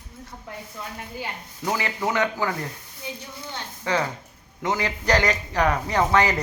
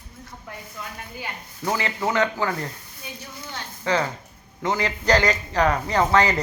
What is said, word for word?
เขาไปสอนนักเรียนหนูนิดหนูเนิร์ดพวกนั้นดิเรียนอยู่เมืองเออหนูนิดยายเล็กอ่ามีออกไม้เด็ก